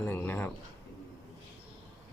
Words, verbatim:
หนึ่งนะครับ